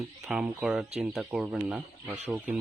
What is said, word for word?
farm করার চিন্তা করবেন না বা শৌখিন